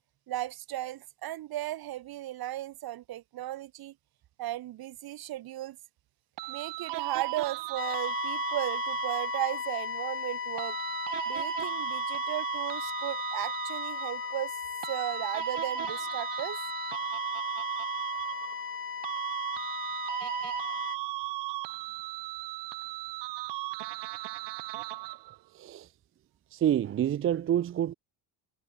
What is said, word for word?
lifestyles and their heavy reliance on technology and busy schedules make it harder for people to prioritize their environment work. Do you think digital tools could actually help us uh, rather than distract us? See, digital tools could